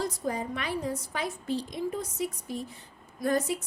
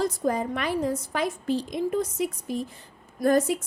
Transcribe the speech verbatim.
square minus five p into six p uh, six